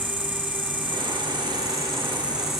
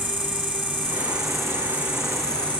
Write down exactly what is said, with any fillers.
(no speech)